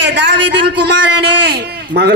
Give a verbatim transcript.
தாவீதின் குமாரனே